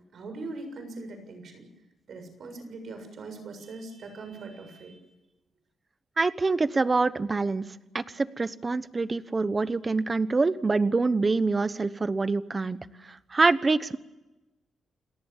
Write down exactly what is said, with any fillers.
How do you reconcile the tension, the responsibility of choice versus the comfort of free? I think it's about balance. Accept responsibility for what you can control, but don't blame yourself for what you can't. Heartbreaks